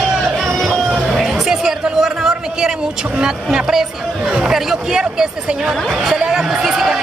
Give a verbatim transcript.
Sí es cierto, el gobernador me quiere mucho, me, me aprecia, pero yo quiero que este señor se le haga justicia.